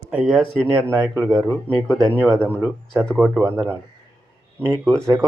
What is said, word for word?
అయ్యా సీనియర్ నాయకులు గారు, మీకు ధన్యవాదములు, శతకోటి వందనాలు. మీకు శ్రీకాకుళం